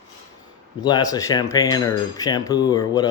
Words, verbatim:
glass of champagne or shampoo or whatever.